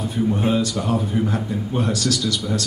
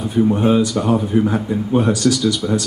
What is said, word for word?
of whom were hers, but half of whom had been were her sisters, but her